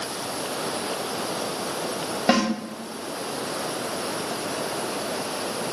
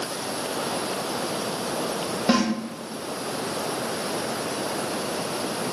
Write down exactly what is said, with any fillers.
(no speech)